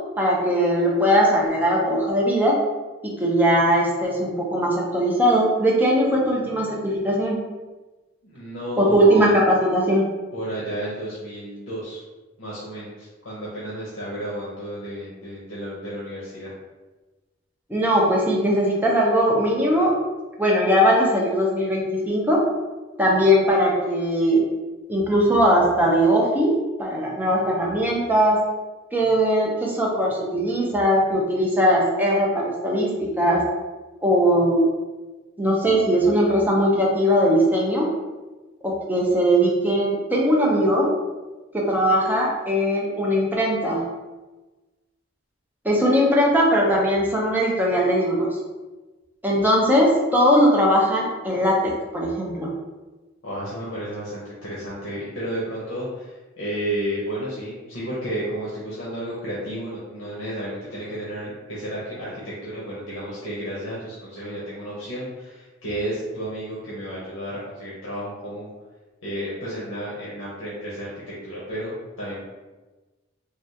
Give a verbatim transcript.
para que lo puedas agregar a tu hoja de vida y que ya estés un poco más actualizado. ¿De qué año fue tu última certificación? ¿O tu última No, capacitación? por allá del dos mil dos, más o menos, cuando apenas me estaba graduando de, de, de la, de la universidad. No, pues sí, necesitas algo mínimo. Bueno, ya van a salir dos mil veinticinco, también para que incluso hasta de OFI, para las nuevas herramientas, qué, qué software se utiliza, que utilizas R para estadísticas, o no sé si es una empresa muy creativa de diseño, o que se dedique. Tengo un amigo que trabaja en una imprenta. Es una imprenta, pero también son una editorial de libros. Entonces, todos lo trabajan en LaTeX, por ejemplo. Oh, eso me parece bastante interesante, pero de pronto, eh, bueno, sí, sí, porque como estoy buscando algo creativo, no, no necesariamente tiene que tener al- que ser arqui- arquitectura. Bueno, digamos que gracias a tus consejos ya tengo una opción, que es tu amigo que me va a ayudar a conseguir trabajo como, eh, pues en una, en una empre- empresa de arquitectura, pero también